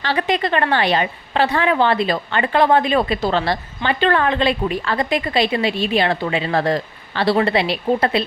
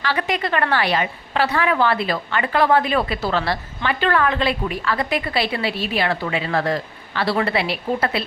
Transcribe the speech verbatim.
അകത്തേക്ക് കടന്ന അയാൾ പ്രധാന വാതിലോ അടുക്കളവാതിലോ ഒക്കെ തുറന്ന് മറ്റുള്ള ആളുകളെ കൂടി അകത്തേക്ക് കയറ്റുന്ന രീതിയാണ് തുടരുന്നത്. അതുകൊണ്ട് തന്നെ കൂട്ടത്തിൽ